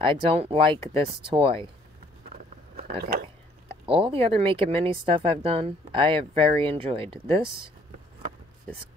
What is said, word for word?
I don't like this toy. Okay. All the other Make It Mini stuff I've done, I have very enjoyed. This is